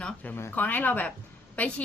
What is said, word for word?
เนาะขอให้เราแบบไป